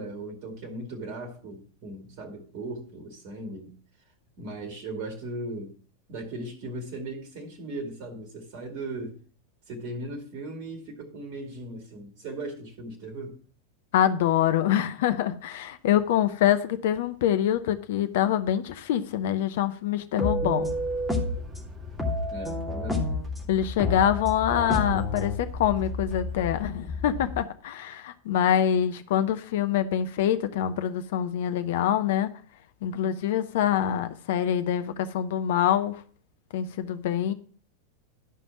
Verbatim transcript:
ou então que é muito gráfico, com, sabe, corpo, sangue. Mas eu gosto daqueles que você meio que sente medo, sabe? Você sai do. Você termina o filme e fica com um medinho, assim. Você gosta de filmes de terror? Adoro. Eu confesso que teve um período que tava bem difícil, né, de achar um filme de terror bom. É, né? Eles chegavam a parecer cômicos até. Mas quando o filme é bem feito, tem uma produçãozinha legal, né? Inclusive essa série aí da Invocação do Mal tem sido bem.